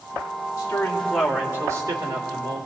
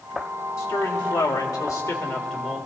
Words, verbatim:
Stir in flour until stiff enough to mold.